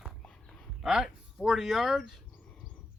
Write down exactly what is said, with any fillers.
All right, forty yards.